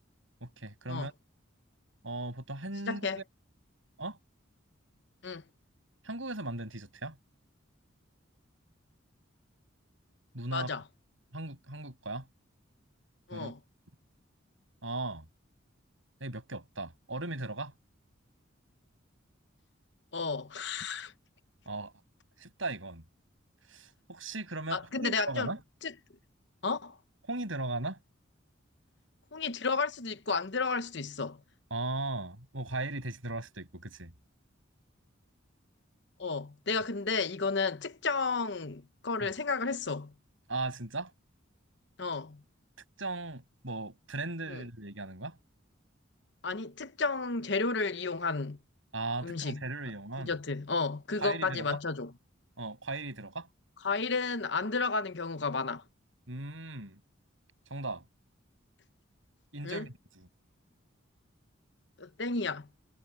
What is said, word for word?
오케이. 그러면 어, 어 보통 한국에 시작해. 어? 응. 한국에서 만든 디저트야? 문화 맞아. 한국 한국 거야? 음. 어, 아, 여기 몇 개 없다. 얼음이 들어가? 어. 어, 쉽다 이건. 혹시 그러면 아, 콩이 근데 내가 좀, 들어가나? 트- 어? 콩이 들어가나? 콩이 들어갈 수도 있고, 안 들어갈 수도 있어. 아, 뭐 과일이 대신 들어갈 수도 있고, 그치? 어, 내가 근데 이거는 특정 거를 어. 생각을 했어. 아, 진짜? 어, 특정 뭐 응. 브랜드를 얘기하는 거야? 아니, 특정 재료를 이용한 아, 특정 음식, 재료를 이용한 디저트. 어, 과일이 그것까지 들어가? 맞춰줘. 어, 과일이 들어가? 과일은 안 들어가는 경우가 많아. 음, 정답. 인절 응? 민주. 땡이야.